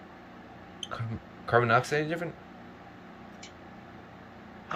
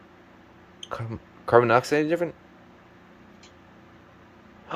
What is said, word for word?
Carbon, carbon dioxide any different?